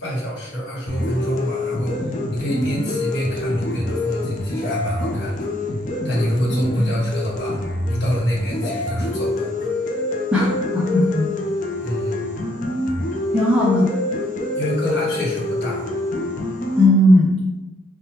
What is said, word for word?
半小时、二十多分钟吧，然后你可以边骑边看路边的风景，其实还蛮好看的。但你如果坐公交车的话，你到了那边其实就是坐不了。嗯，挺好的。因为哥哈确实不大。